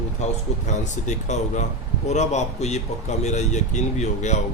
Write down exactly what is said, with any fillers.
था उसको ध्यान से देखा होगा और अब आपको ये पक्का मेरा यकीन भी हो गया होगा।